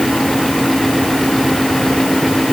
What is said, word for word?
(no speech)